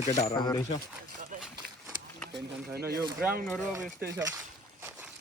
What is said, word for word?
केटाहरू आउँदैछ टेन्सन छैन यो ग्राउन्डहरू अब यस्तै छ